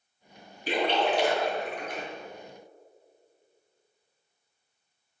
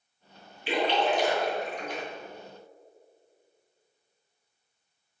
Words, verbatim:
(no speech)